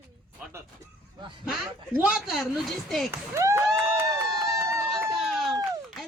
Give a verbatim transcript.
Water. Huh? Water, logistics. Welcome.